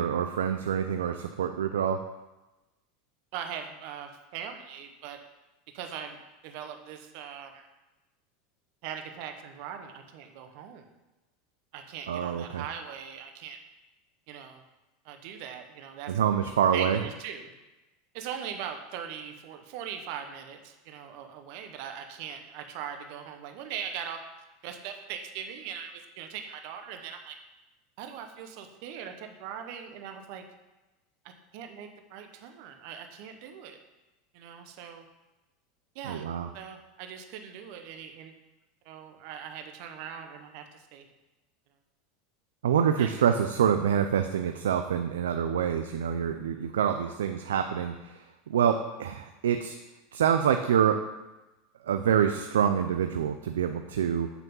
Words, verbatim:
or friends or anything, or a support group at all? I have uh, family, but because I developed this uh, panic attacks and driving, I can't go home. I can't get on Oh, that okay. highway. I can't, you know, uh, do that. You know, And that's home is far away? dangerous too. It's only about thirty, forty, forty-five minutes, you know, a- away, but I, I can't. I tried to go home. Like one day I got all dressed up for Thanksgiving and I was, you know, taking my daughter, and then I'm like, why do I feel so scared? I kept driving and I was like, I can't make the right turn. I, I can't do it, you know, so Oh, yeah, wow. so I just couldn't do it. And, he- and so I, I had to turn around and I have to stay, you know, I wonder if your stress is sort of manifesting itself in, in other ways. You know, you're, you're you've got all these things happening. Well, it sounds like you're a very strong individual to be able to